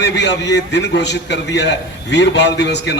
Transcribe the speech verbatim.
ने भी अब ये दिन घोषित कर दिया है वीर बाल दिवस के